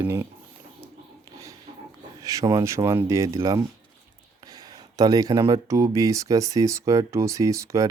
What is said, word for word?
সমান সমান দিয়ে দিলাম। তাহলে এখানে আমরা two B square C square two C square